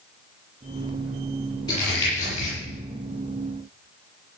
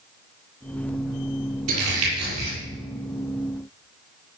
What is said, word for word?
(no speech)